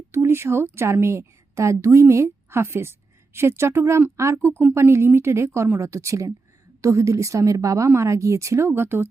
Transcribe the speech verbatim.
তুলিসহ চার মেয়ে, তার দুই মেয়ে হাফেজ। সে চট্টগ্রাম আরকু কোম্পানি লিমিটেডে কর্মরত ছিলেন। তৌহিদুল ইসলামের বাবা মারা গিয়েছিল গত